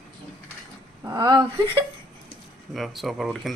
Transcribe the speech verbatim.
Super ఉడికింది.